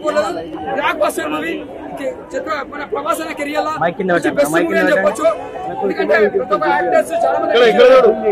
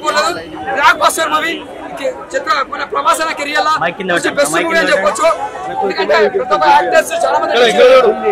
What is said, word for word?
Block buster movie చిత్ర మన ప్రభాస్ అన్న career లో బెస్ట్ మూవీ అని చెప్పొచ్చు. ఎందుకంటే ప్రతి ఒక్క యాక్టర్స్ చాలా మంది